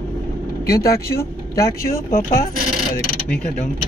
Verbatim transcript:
क्यों ताक्षु ताक्षु पापा? अरे मेघा डोंकी